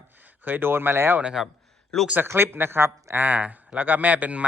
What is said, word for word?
เคยโดนมาแล้วนะครับลูกสคริปต์นะครับอ่าแล้วก็แม่เป็น